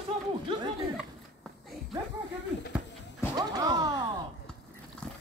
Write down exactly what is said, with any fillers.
Juste à vous, juste à vous. Viens pas, Kevin.